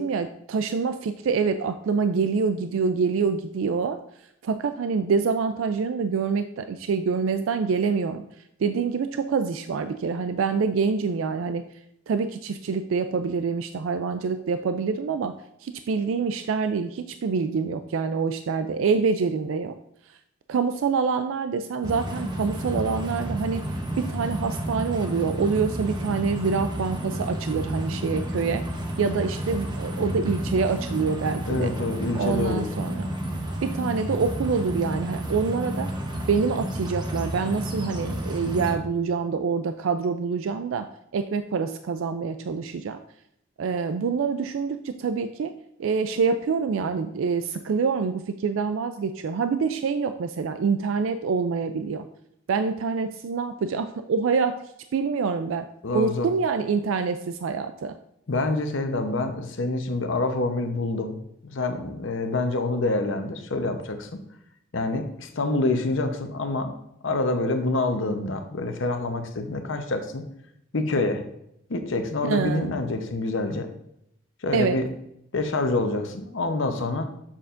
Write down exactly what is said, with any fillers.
ya, taşınma fikri evet aklıma geliyor, gidiyor, geliyor, gidiyor. Fakat hani dezavantajlarını da görmekten şey görmezden gelemiyorum. Dediğin gibi çok az iş var bir kere. Hani ben de gencim yani hani tabii ki çiftçilik de yapabilirim, işte hayvancılık da yapabilirim ama hiç bildiğim işler değil. Hiçbir bilgim yok yani o işlerde. El becerim de yok. Kamusal alanlar desem zaten kamusal alanlarda hani bir tane hastane oluyor. Oluyorsa bir tane Ziraat Bankası açılır hani şeye köye ya da işte o da ilçeye açılıyor belki de. Evet, evet, ondan sonra bir tane de okul olur yani. Onlara da benim atayacaklar. Ben nasıl hani yer bulacağım da orada kadro bulacağım da ekmek parası kazanmaya çalışacağım. Bunları düşündükçe tabii ki şey yapıyorum yani sıkılıyorum, bu fikirden vazgeçiyorum. Ha bir de şey yok mesela, internet olmayabiliyor. Ben internetsiz ne yapacağım? O hayatı hiç bilmiyorum ben. Doğru, Unuttum doğru. yani internetsiz hayatı. Bence Sevdam, ben senin için bir ara formül buldum. Sen e, bence onu değerlendir. Şöyle yapacaksın. Yani İstanbul'da yaşayacaksın ama arada böyle bunaldığında, böyle ferahlamak istediğinde kaçacaksın bir köye. Gideceksin, orada bir Hı. dinleneceksin güzelce. Şöyle Evet. bir deşarj olacaksın. Ondan sonra